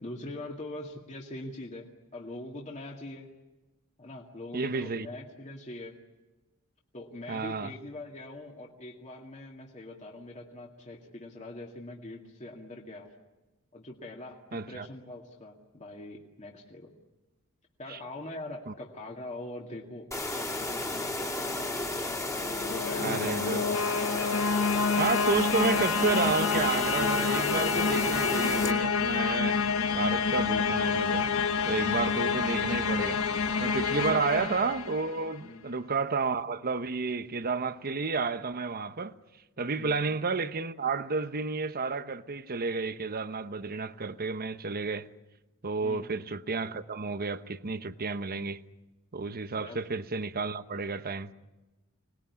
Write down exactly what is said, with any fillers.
दूसरी बार तो बस ये सेम चीज है। अब लोगों को तो नया चाहिए, है ना, लोगों ये को भी तो सही। नया एक्सपीरियंस चाहिए। तो मैं भी हाँ। एक ही बार गया हूँ, और एक बार में मैं सही बता रहा हूँ, मेरा इतना अच्छा एक्सपीरियंस रहा। जैसे मैं गेट से अंदर गया, और जो पहला अच्छा। इंप्रेशन था उसका, भाई नेक्स्ट लेवल। यार आओ ना यार, कब आगरा आओ और देखो क्या जबरदस्त जगह है। जो पहला अरे इंप्रेशन था वो। जरूर। हाँ, सोच तो मैं कब से रहा हूँ कि आगरा एक बार तो देखना ही चाहिए। अपने भारत का दूसरा है वो, तो एक बार तो उसे देखना ही पड़ेगा। मैं पिछली बार आया था हम्म। तो रुका था वहाँ, मतलब ये केदारनाथ के लिए ही आया था मैं वहां पर। तभी हम्म। प्लानिंग था, लेकिन आठ दस दिन ये सारा करते ही चले गए, केदारनाथ बद्रीनाथ करते में चले गए। तो हम्म। फिर छुट्टियां खत्म हो गई, अब कितनी छुट्टियां मिलेंगी, तो उस हिसाब से यार फिर से निकालना पड़ेगा टाइम।